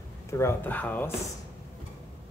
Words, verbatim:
throughout the house.